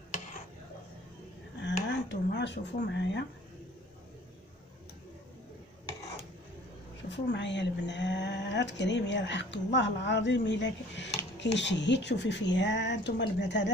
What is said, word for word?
ها انتوما شوفوا معايا، شوفوا معايا البنات كريميه، الحق الله العظيم الا كيشهي تشوفي فيها انتوما البنات. هذا